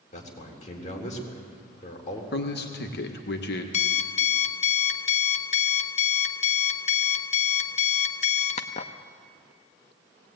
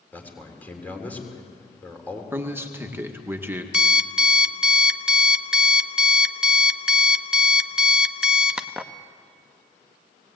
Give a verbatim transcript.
That's why it came down this way. They're all from this ticket, which is...